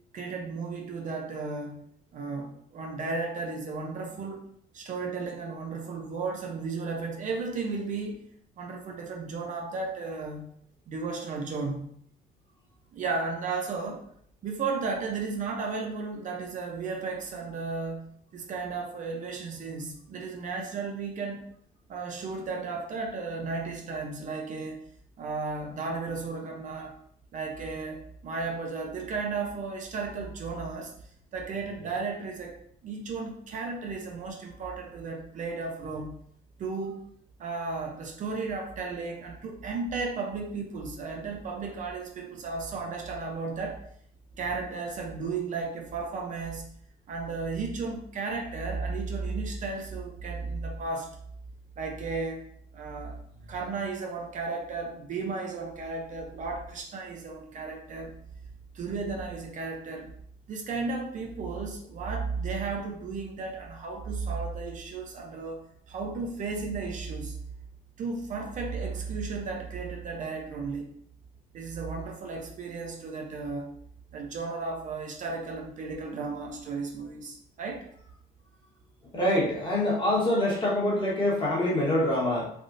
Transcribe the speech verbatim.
created movie to that uh, uh, one director is a wonderful storytelling and wonderful words and visual effects. Everything will be wonderful different zone of that uh, devotional zone. Yeah, and also before that, uh, there is not available that is a V F X and uh, this kind of elevation scenes. There is natural we can uh, shoot that after uh, nineties times like a uh, Danavira Surakarna, like a Maya Bajar. This kind of uh, historical genres. The created director is a each one character is the most important to that played of role to uh, the story of telling and to entire public peoples, uh, entire public audience peoples also understand about that characters and doing like a performance and uh, each one character and each one unique styles you can in the past like a uh, Karna is a one character, Bhima is one character, Lord Krishna is a one character, Duryodhana is a character. This kind of peoples, what they have to doing that and how to solve the issues and uh, how to facing the issues to perfect execution that created the director only. This is a wonderful experience to that, uh, that genre of uh, historical and political drama stories movies, right? Right, and also let's talk about like a family melodrama.